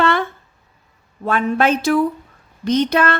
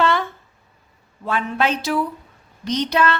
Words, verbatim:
one by two beta